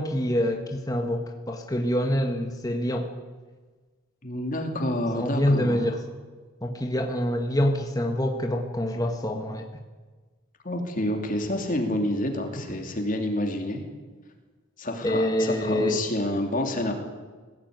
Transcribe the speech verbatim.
qui, euh, qui s'invoque, parce que Lionel, c'est lion. D'accord, On vient de me d'accord. dire ça. Donc il y a un lion qui s'invoque donc quand je la sors, mon épée. Ok, ok, ça c'est une bonne idée, donc c'est c'est bien imaginé. Ça fera, ça fera Et aussi un bon scénario.